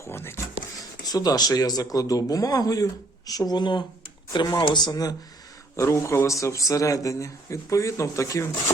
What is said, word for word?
коник. Сюди ще я закладу бумагою, щоб воно трималося, не рухалося всередині. Відповідно, в таким